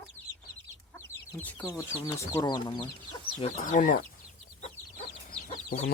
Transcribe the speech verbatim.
Цікаво, чи вони з коронами, як воно.